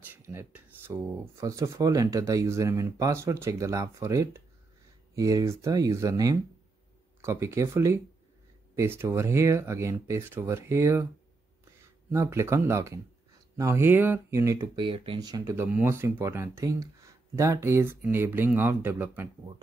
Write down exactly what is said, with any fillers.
in it. So first of all, enter the username and password. Check the lab for it. Here is the username. Copy carefully, paste over here, again paste over here. Now click on login. Now here you need to pay attention to the most important thing, that is enabling of development mode.